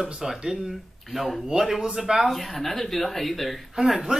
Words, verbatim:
episode I didn't know what it was about. Yeah, neither did I either. I'm like, what